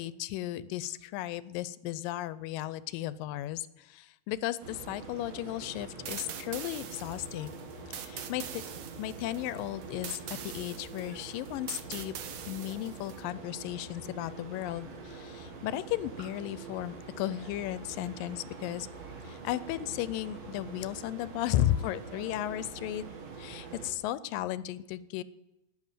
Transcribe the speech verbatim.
to describe this bizarre reality of ours because the psychological shift is truly exhausting. My, th- my ten year old is at the age where she wants deep, meaningful conversations about the world, but I can barely form a coherent sentence because I've been singing the wheels on the bus for three hours straight. It's so challenging to keep